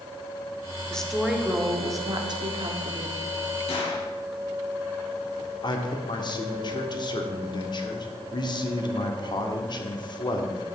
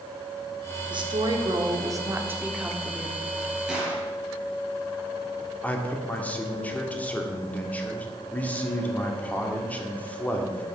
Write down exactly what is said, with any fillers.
The story goal was not to be comforted. I put my signature to certain indentures, received my pottage, and fled.